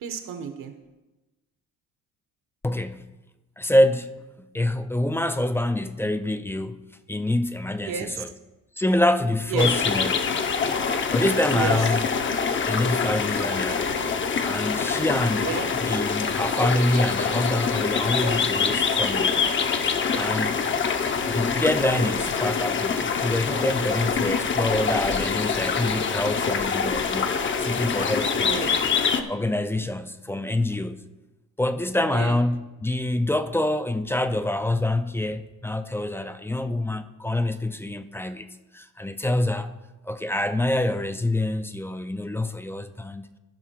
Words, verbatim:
Please come again. Okay. I said a, a woman's husband is terribly ill. He needs emergency support. Yes. Similar to the first Yes. scenario. But this time around, they need family right. And she and the, her family and the husband family are only to this family. And the deadline is fast approaching. So there's no time for him to explore other avenues like maybe crowdfunding or seeking for help from organizations, from N G Os. But this time Yeah. around, the doctor in charge of her husband care now tells her that young woman, come let me speak to you in private. And he tells her, okay, I admire your resilience, your you know love for your husband.